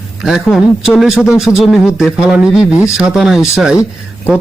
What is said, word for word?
এখন চল্লিশ শতাংশ জমি হতে ফালানি বিবি সাত আনা হিস্সায়